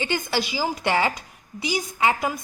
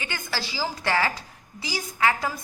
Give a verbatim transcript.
it is assumed that these atoms